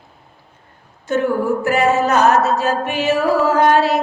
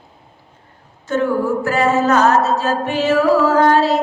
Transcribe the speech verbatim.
ਧਰੁ Prahlad ਜਪਿਓ Hari